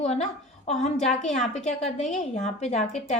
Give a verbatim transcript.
हुआ ना, और हम जाके यहाँ पे क्या कर देंगे, यहाँ पे जाके